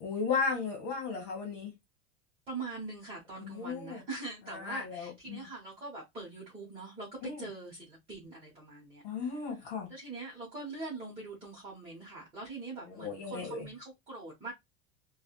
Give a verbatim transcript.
อุ้ยว่างเลยว่างเหรอคะวันนี้ประมาณหนึ่งค่ะตอนกลางวันนะ โอ้ แต่อาว่าแล้วทีเนี้ยค่ะเราก็แบบเปิดยูทูบเนาะเราก็ไปอืมเจอศิลปินอะไรประมาณเนี้ยอาค่ะแล้วทีเนี้ยเราก็เลื่อนลงไปดูตรงคอมเมนต์ค่ะแล้วทีนี้แบบโอ้โฮเหมือนยังไงเอ่ยคนคอมเมนต์เขาโกรธมาก